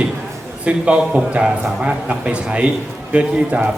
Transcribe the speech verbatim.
ซึ่งก็คงจะสามารถนำไปใช้เพื่อที่จะ